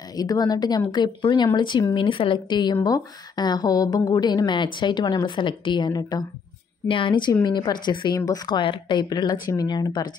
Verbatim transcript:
ഇത് വന്നിട്ട് നമുക്ക് എപ്പോഴും നമ്മൾ ചിമ്മിനി സെലക്ട് ചെയ്യുമ്പോൾ ഹോബും കൂടി അതിന് മാച്ചായിട്ട് വേണം നമ്മൾ സെലക്ട് ചെയ്യാൻ കേട്ടോ. ഞാൻ ചിമ്മിനി പർച്ചേസ് ചെയ്യുമ്പോൾ സ്ക്വയർ ടൈപ്പിലുള്ള ചിമ്മിനിയാണ് പർച്ചേസ്